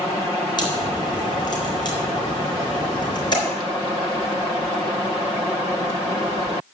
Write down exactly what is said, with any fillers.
(no speech)